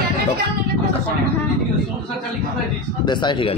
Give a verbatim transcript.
বেচা ঠিক আছে।